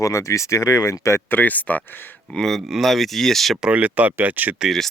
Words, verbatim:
понад двісті гривень, п'ять триста. Навіть є ще проліта п'ять чотириста.